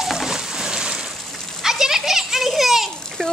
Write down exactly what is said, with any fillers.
I didn't hit anything! Cool.